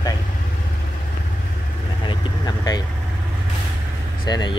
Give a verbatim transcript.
cây hai chín năm cây. Xe này